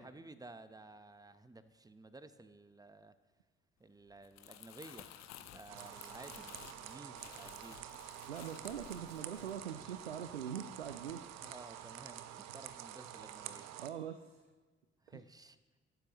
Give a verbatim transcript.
حبيبي ده ده ده مش المدارس ال ال الأجنبية، ده عادي مين أكيد. لا بس انا كنت في مدرسه بقى كنت لسه عارف الميس بتاع الجيش. اه تمام، تعرف المدارس الأجنبية. اه بس ماشي.